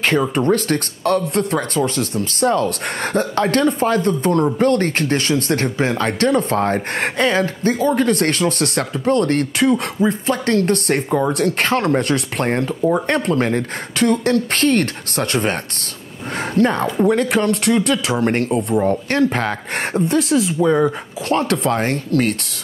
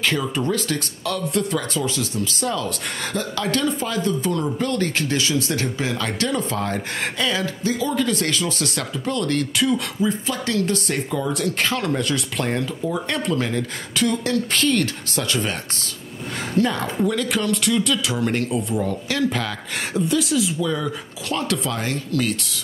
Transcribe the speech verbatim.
characteristics of the threat sources themselves, identify the vulnerability conditions that have been identified, and the organizational susceptibility to reflecting the safeguards and countermeasures planned or implemented to impede such events. Now, when it comes to determining overall impact, this is where quantifying meets